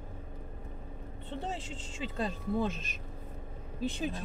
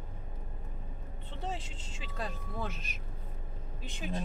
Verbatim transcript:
Сюда еще чуть-чуть, кажется, можешь. Еще чуть-чуть.